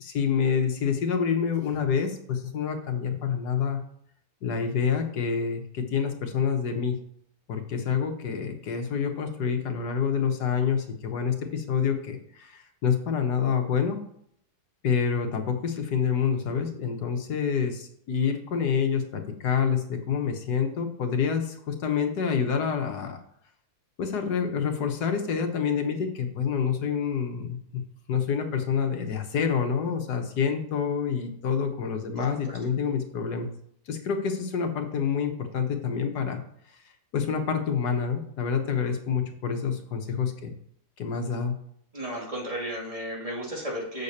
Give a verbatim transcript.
Si me si decido abrirme una vez, pues, eso no va a cambiar para nada la idea que que tienen las personas de mí, porque es algo que que eso yo construí a lo largo de los años y que, bueno, este episodio que no es para nada bueno, pero tampoco es el fin del mundo, ¿sabes? Entonces, ir con ellos, platicarles de cómo me siento, podrías justamente ayudar a, pues, a re reforzar esta idea también de mí de que, pues, no no soy un no soy una persona de de acero, ¿no? O sea, siento y todo como los demás y también tengo mis problemas. Entonces, creo que eso es una parte muy importante también para, pues, una parte humana, ¿no? La verdad te agradezco mucho por esos consejos que que me has dado. No, al contrario, me me gusta saber que